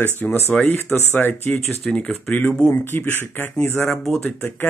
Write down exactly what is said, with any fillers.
На своих-то соотечественников при любом кипише, как не заработать-то, как